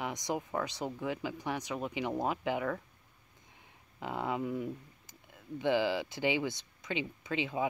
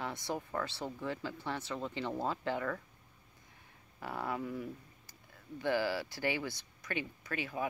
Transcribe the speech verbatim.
Uh, so far so good. My plants are looking a lot better. Um, the today was pretty pretty hot